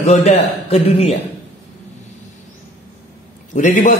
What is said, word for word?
Roda ke dunia. Udah di bawah